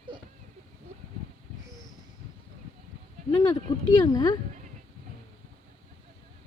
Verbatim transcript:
என்னங்க அது குட்டியாங்க?